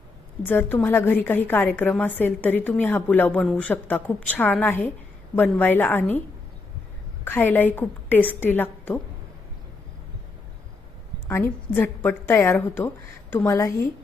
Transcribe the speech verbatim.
जर तुम्हाला घरी काही कार्यक्रम असेल तरी तुम्ही हा पुलाव बनवू शकता। खूप छान आहे बनवायला आणि खायलाही खूप टेस्टी लागतो आणि झटपट तयार होतो। तुम्हालाही